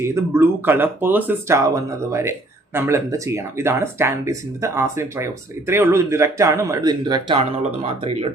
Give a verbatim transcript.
ചെയ്ത് blue colour persist ആവുന്നത് വരെ നമ്മൾ എന്താ ചെയ്യണം? ഇതാണ് സ്റ്റാൻഡേർഡൈസിൻ്റെ ആർസെനിക് ട്രയോക്സൈഡ്. ഇത്രയേ ഉള്ളൂ. ഇത് ഡിറക്റ്റ് ആണ്, മറ്റത് ഇൻഡിറക്റ്റ് ആണെന്നുള്ളത് മാത്രമേ ഉള്ളൂ.